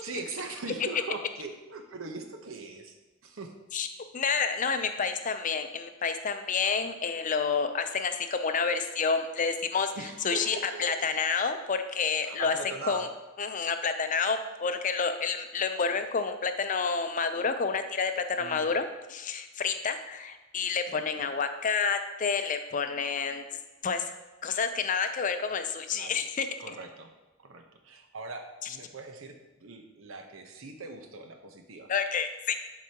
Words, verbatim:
Sí, exactamente. Pero ¿y esto qué es? Nada, no, en mi país también, en mi país también eh, lo hacen así como una versión, le decimos sushi aplatanado porque lo hacen con, Aplatanado. uh, aplatanado porque lo, el- lo envuelven con un plátano maduro, con una tira de plátano maduro, Mm. frita, y le ponen aguacate, le ponen, pues, cosas que nada que ver con el Claro, sushi. correcto, correcto. Ahora, ¿me puedes decir l- la que sí te gustó, la positiva? Ok, sí.